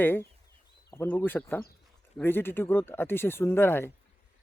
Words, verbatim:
आपण बघू शकता व्हेजिटेटिव्ह ग्रोथ अतिशय सुंदर आहे.